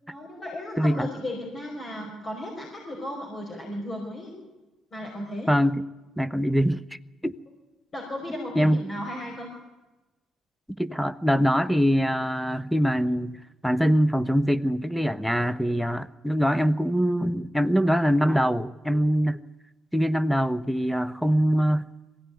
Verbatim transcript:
Đó, như vậy á, Cái gì xong rồi hả? chị về Việt Nam là còn hết giãn cách rồi cơ, mọi người trở lại bình thường rồi ấy, mà lại còn thế. Vâng, lại còn bị gì? Đợt Covid em có kỷ niệm Em nào hay hay không? cái thợ, đợt đó thì à, khi mà toàn dân phòng chống dịch cách ly ở nhà thì à, lúc đó em cũng em lúc đó là năm đầu em sinh viên năm đầu thì à, không